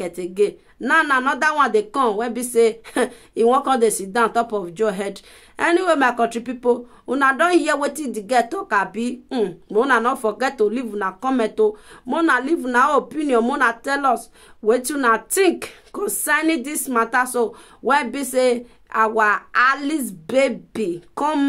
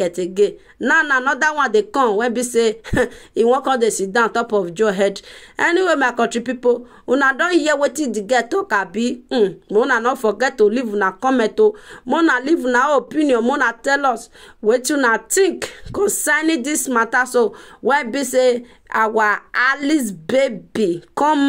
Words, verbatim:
again. Now another one they come when be say he won't come they sit down top of your head. Anyway, my country people, una don't hear what the girl talk abi. Hmm. Mona not forget to leave una comment to. Mona leave una opinion. Mona tell us what you na think concerning this matter. So when be say our Alice baby come